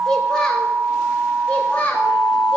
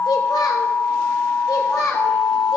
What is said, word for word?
Keep up! Keep up!